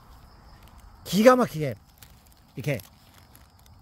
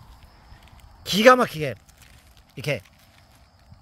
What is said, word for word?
기가 막히게 이렇게